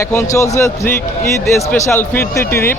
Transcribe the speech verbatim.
এখন চলছে থ্রিক ঈদ স্পেশাল ফিরতি ট্রিপ।